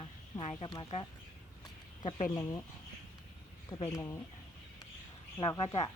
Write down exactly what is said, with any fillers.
หงายกลับมาก็จะเป็นอย่างนี้จะเป็นอย่างนี้เราก็จะ